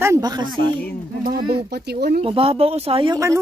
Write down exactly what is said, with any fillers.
Tan ba kasi? Mababaw pati o ano? Mababaw o sayang ano?